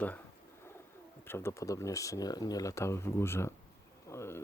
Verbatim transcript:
Prawdopodobnie jeszcze nie, nie latały w górze